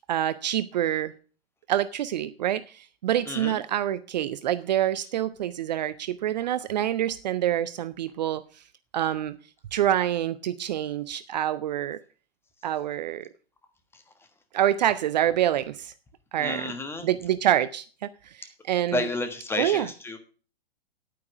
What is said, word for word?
uh, cheaper electricity, right? But it's Hmm. not our case. Like there are still places that are cheaper than us, and I understand there are some people um, trying to change our our our taxes, our billings, our Hmm. the, the charge. Yeah. Like the And well, yeah, legislations too.